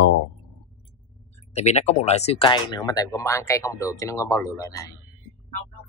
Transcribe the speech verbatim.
Ồ. Tại vì nó có một loại siêu cây nữa mà tại vì con ăn cây không được cho nên con bao lựa loại này.